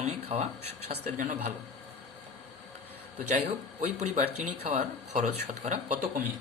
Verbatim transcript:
খাওয়া স্বাস্থ্যের জন্য ভালো। তো যাই হোক, ওই পরিবার চিনি খাওয়ার খরচ শতকরা কত কমিয়ে